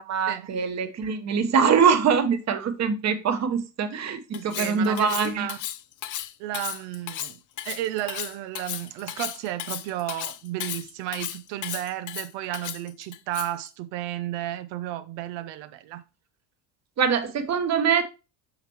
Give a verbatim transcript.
ma sì. che le, che me li salvo, mi salvo sempre ai post, dico sì, per un domani. La, la, la, la, la Scozia è proprio bellissima, hai tutto il verde, poi hanno delle città stupende, è proprio bella, bella, bella. Guarda, secondo me